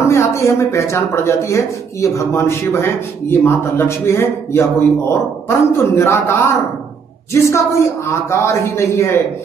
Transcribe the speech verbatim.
में आते ही हमें पहचान पड़ जाती है कि ये भगवान शिव हैं, ये माता लक्ष्मी है या कोई और, परंतु निराकार जिसका कोई आकार ही नहीं है,